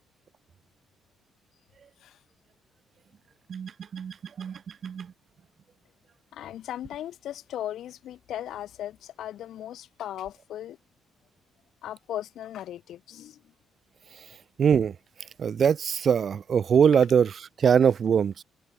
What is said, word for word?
And sometimes the stories we tell ourselves are the most powerful, our personal narratives. Hmm. Uh, that's uh, a whole other can of worms.